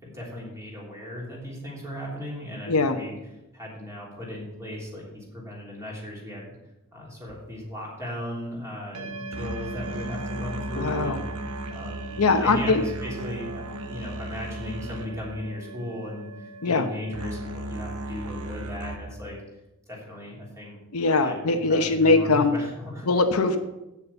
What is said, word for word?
definitely made aware that these things were happening, and I think Yeah. they had to now put in place, like, these preventative measures. We had, uh, sort of these lockdown, uh, drills that we would have to run through now. Wow. Um, Yeah, and and yeah, it was it basically, uh, you know, imagining somebody coming into your school and getting Yeah. dangerous and what you have to do to avoid that, and it's, like, definitely a thing Yeah, that maybe they uh, should we make, don't think um, about. bulletproof